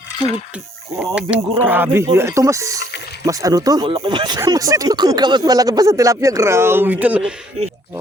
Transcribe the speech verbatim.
Putik. Grabe, grabe. Grabe. Ito mas, mas ano to? Malaki mas. Mas ito kung mas malaki pa sa tilapia. Grabe.